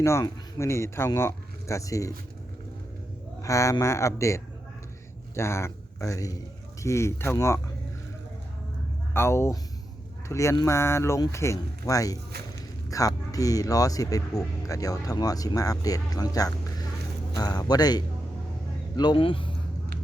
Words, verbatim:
น้องมื้อนี้เท่าเงาะกะสิพามาอัปเดตจากไอ้ที่เท่าเงาะเอาทุเรียนมาลงเข่งไว้ขับที่ล้อสิไปปลูกก็เดี๋ยวเท่าเงาะสิมาอัปเดตหลังจากอ่าบ่ได้ลง